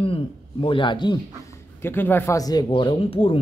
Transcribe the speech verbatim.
molhadinho. O que, que a gente vai fazer agora? Um por um.